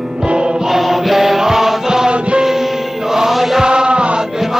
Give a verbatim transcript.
مقام آزادی آید